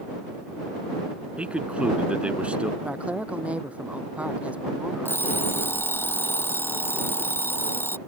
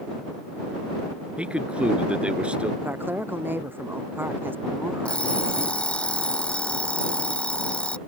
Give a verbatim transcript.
He concluded that they were still... Our clerical neighbor from Oak Park has one more problem.